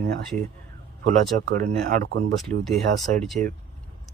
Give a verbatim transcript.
अशी फुलाच्या कडेने अडकून बसली होती. ह्या साईडचे